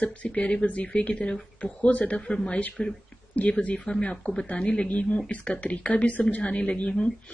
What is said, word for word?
सबसे प्यारे वजीफे की तरफ बहुत ज़्यादा फरमाइश पर ये वजीफ़ा मैं आपको बताने लगी हूँ, इसका तरीका भी समझाने लगी हूँ।